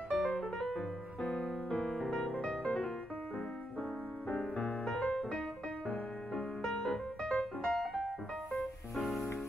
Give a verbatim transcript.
(no speech)